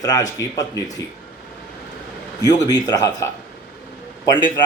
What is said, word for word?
राज की पत्नी थी। युग बीत रहा था। पंडित